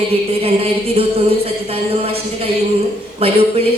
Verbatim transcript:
വേണ്ടിയിട്ട് രണ്ടായിരത്തി ഇരുപത്തി ഒന്നിൽ സച്ചിദാനന്ദ മാഷിന്റെ കയ്യിൽ നിന്ന് വലുപ്പള്ളി